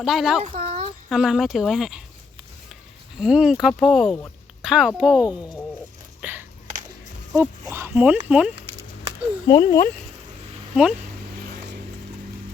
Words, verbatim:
ได้แล้วเอามาแม่ถือไว้ให้อืมข้าวโพดข้าวโพดอุ๊บหมุนหมุนหมุนหมุนหมุน